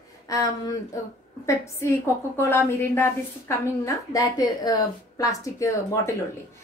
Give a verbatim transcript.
um, uh, Pepsi, Coca-Cola, Mirinda, this coming now, that uh, plastic uh, bottle only.